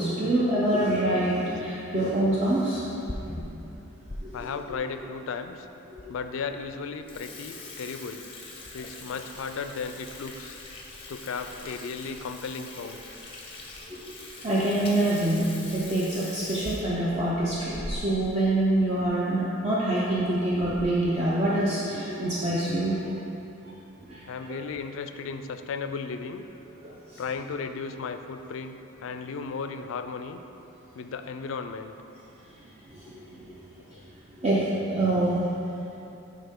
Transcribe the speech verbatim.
Do you ever write your own songs? I have tried a few times, but they are usually pretty terrible. It's much harder than it looks to craft a really compelling song. I can imagine it takes a special kind of artistry. So, when you are not hiking, cooking, or playing guitar, what else inspires you? I am really interested in sustainable living, trying to reduce my footprint and live more in harmony with the environment. Eh, uh,